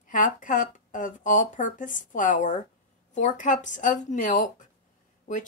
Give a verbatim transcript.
half cup of all-purpose flour, four cups of milk, which